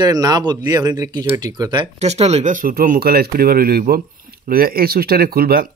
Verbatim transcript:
না বদলি আপনি কিভাবে ঠিক করতে হয় চেষ্টা লইবা ছোট মুকালা স্ক্রুড্রাইভার লইব লইয়া এই সুইচটারে খুলবা